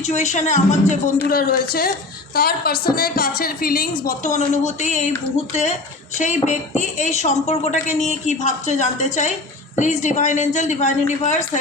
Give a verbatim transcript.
সিচুয়েশনে আমার যে বন্ধুরা রয়েছে তার পার্সনের কাছের ফিলিংস বর্তমান অনুভূতি এই মুহূর্তে সেই ব্যক্তি এই সম্পর্কটাকে নিয়ে কি ভাবছে জানতে চাই। Please divine Angel, divine universe